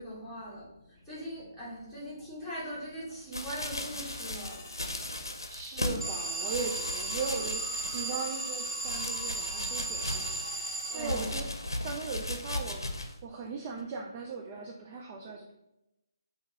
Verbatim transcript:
这个话了。最近，哎，最近听太多这些奇怪的故事了。是吧？我也觉得，我觉得我这你刚刚一说三个月，然后就点了。哎呀，我就刚刚有一句话我我很想讲，但是我觉得还是不太好说。